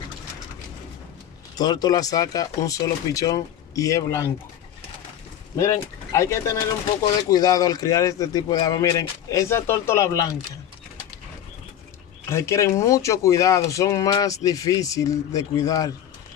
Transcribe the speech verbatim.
Tórtola saca un solo pichón y es blanco. Miren, hay que tener un poco de cuidado al criar este tipo de aves. Miren, esa tórtola blanca requieren mucho cuidado, son más difíciles de cuidar.